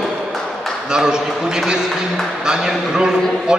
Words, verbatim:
narożniku niebieskim Daniel Król.